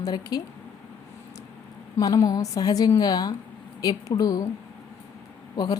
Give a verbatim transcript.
అందరికీ మనము సహజంగా ఎప్పుడు ఒకరి